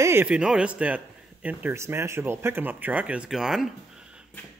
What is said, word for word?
Hey, if you noticed, that Inter Smashable pick-em-up truck is gone.